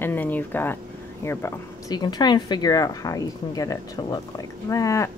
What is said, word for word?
and then you've got your bow. So you can try and figure out how you can get it to look like that.